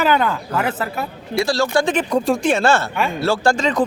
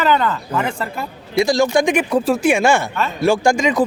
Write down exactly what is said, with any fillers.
ना भारत सरकार, ये तो लोकतंत्र की खूबसूरती है ना, लोकतंत्र की